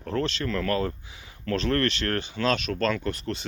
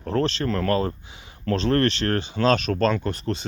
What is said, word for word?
гроші, ми мали б можливість через нашу банківську